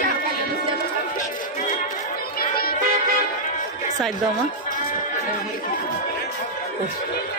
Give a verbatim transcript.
Saydama.